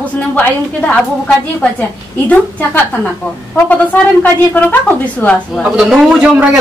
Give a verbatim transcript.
Usnam bu ayung kita abu bukaji baca. Itu cakap tanako. Kok koto sarem kaji kalau kau bisuas. Aku tu nu jom rage.